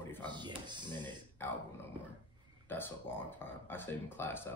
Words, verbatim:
forty-five yes. minute album no more. That's a long time. I say in class that